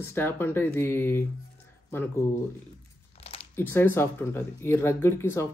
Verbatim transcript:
stop అంటే ఇది మనకు ఇటు సైడ్ సాఫ్ట్ ఉంటుంది, ఈ రగ్గడికి సాఫ్ట్